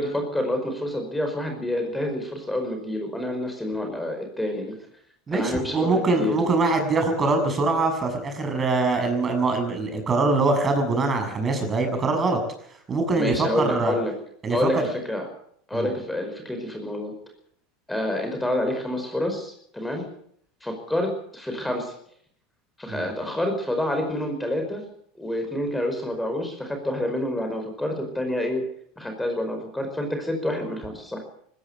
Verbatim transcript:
بيفكّر لغاية ما الفرصة تضيع، في واحد بينتهز الفرصة أول ما تيجي له، أنا عن نفسي من النوع ال التاني ده، ما ماشي، باحبش آخُد وقت وممكن كتير. ممكن واحد ياخد قرار بسرعة، ففي الآخر آه، الم الم ال القرار اللي هو خده بناءً على حماسه ده يبقى قرار غلط، وممكن اللي ماشي هاقول لك يفكّر هاقول لك اللي هاقول لك يفكّر الفكرة هاقول لك إمم، الف فكرتي في الموضوع. آآ أنت اتعرض عليك خمس فرص تمام، فكّرت في الخمسة، فخ إمم، اتأخّرت فضاع عليك منهم تلاتة و2 كانوا لسه ما ضاعوش، فخدت واحدة منهم بعد ما فكّرت والتانية إيه، ما خدتهاش بعد ما فكّرت، فأنت كسبت واحد من خمسة صح؟